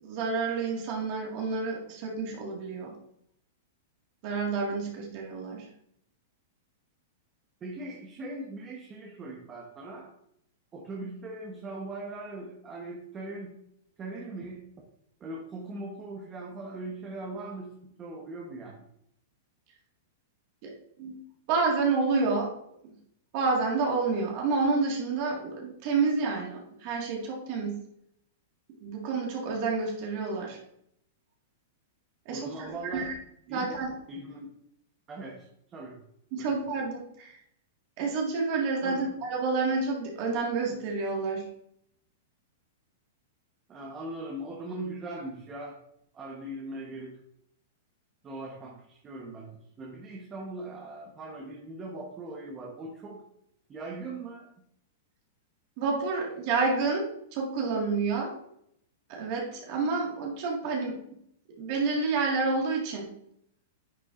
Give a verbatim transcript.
zararlı insanlar onları sökmüş olabiliyor. Zararlı davranış gösteriyorlar. Peki şey, bir de şeyi sorayım ben sana. Otobüslerin, tramvayların, hani steril, steril mi? Böyle koku moku falan falan öyle şeyler var mı? Sıkıntı oluyor mu yani? Bazen oluyor, bazen de olmuyor. Ama onun dışında temiz yani. Her şey çok temiz. Bu konuda çok özen gösteriyorlar. E, O zaman vallahi iyi, zaten iyi. Evet, tabii. çok Buyurun. pardon. Esot şoförleri zaten Tabii. arabalarına çok önem gösteriyorlar. Ha, anladım. O zaman güzelmiş ya. Arada İzmir'e gelip dolaşmak istiyorum ben aslında. Bir de İstanbul'da, aa, pardon, İzmir'de vapur olayı var. O çok yaygın mı? Vapur yaygın, çok kullanılıyor. Evet ama o çok hani belirli yerler olduğu için